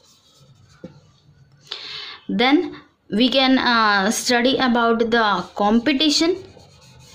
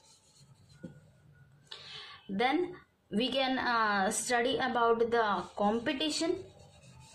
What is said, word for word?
Then we can uh, study about the competition.